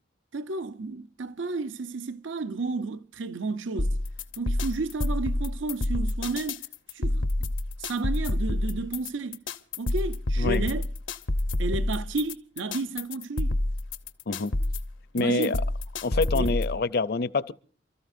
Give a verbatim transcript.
D'accord, t'as pas, c'est c'est- c'est pas grand, gros- très grande chose. Donc il faut juste avoir du contrôle sur soi-même, sur sa manière de, de- de penser. Ok, je Oui. l'aime, elle est partie, la vie, ça continue. Mhm. Mais euh, Imagine, en fait, on oui, est, regarde, on n'est pas tout.